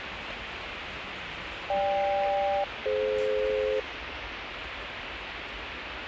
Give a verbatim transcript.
(no speech)